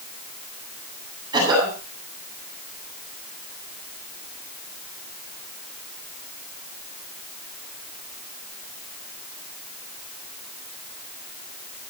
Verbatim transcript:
(no speech)